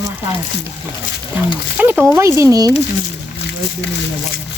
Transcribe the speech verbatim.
Ano pa, whitening? Hmm, whitening na wala.